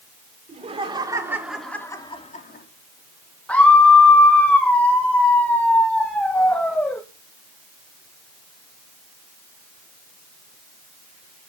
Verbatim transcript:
(no speech)